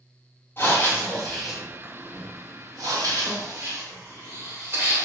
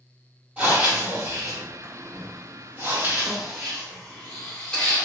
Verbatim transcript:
(no speech)